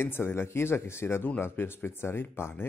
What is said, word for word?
della Chiesa che si raduna per spezzare il pane